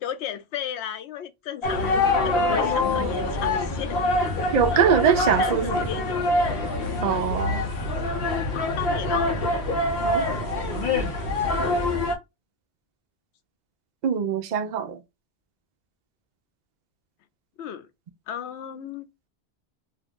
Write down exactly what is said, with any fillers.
有点废啦，因为正常人可能会想到延长线。有刚有在想是不是？哦。到你了。嗯，我想好了。嗯嗯，